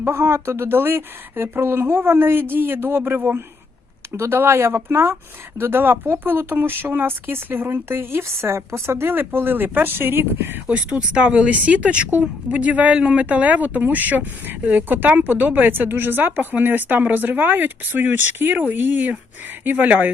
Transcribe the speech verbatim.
Багато додали пролонгованої дії добриво. Додала я вапна, додала попелу, тому що у нас кислі ґрунти, і все. Посадили, полили. Перший рік ось тут ставили сіточку будівельну, металеву, тому що котам подобається дуже запах. Вони ось там розривають, псують шкіру і, і валяють.